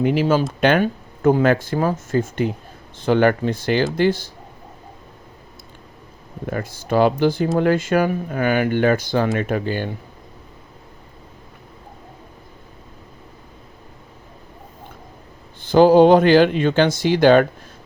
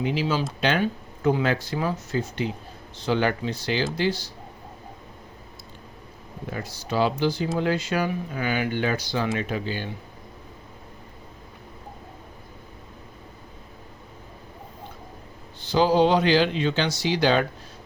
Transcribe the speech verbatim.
minimum ten to maximum fifty. So let me save this. Let's stop the simulation and let's run it again. So over here you can see that